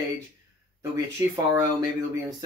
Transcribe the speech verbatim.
There'll be a Chief R O, maybe there'll be an